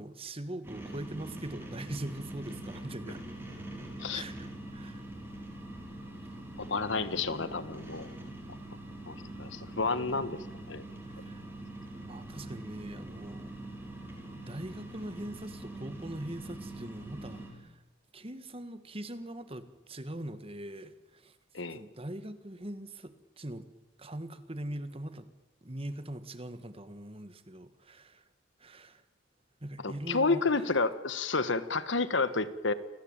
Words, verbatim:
志望校を超えてますけど大丈夫そうですかみたいな。終わらないんでしょうね、多分。もう一人からしたら不安なんですよね。まあ確かにね、あの大学の偏差値と高校の偏差値っていうのはまた計算の基準がまた違うので、ええ、大学偏差値の感覚で見るとまた見え方も違うのかとは思うんですけど、なんか教育熱がそうですね、高いからといって